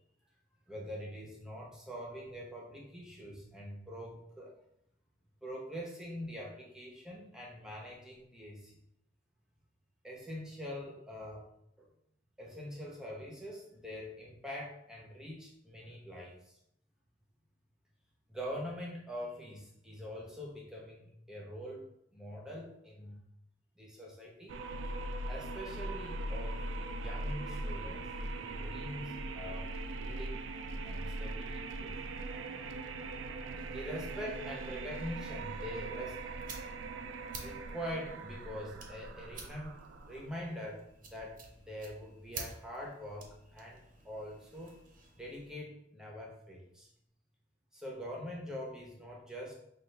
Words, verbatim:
whether it is not solving a public issues and prog- progressing the application and managing the es- essential uh, essential services, their impact and reach many lives. Government office is also becoming a role model in the society, especially of young students who dreams of building and stability. The respect and recognition they res- required because a, a remem- reminder that there would be a hard work and also dedicate never fails. So government job is not just